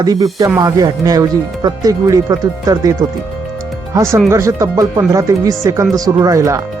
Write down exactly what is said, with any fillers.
आधी बिबट्या मागे हटण्याऐवजी प्रत्येक वेळी प्रत्युत्तर देत होती. हा संघर्ष तब्बल पंधरा ते वीस सेकंद सुरू राहिला.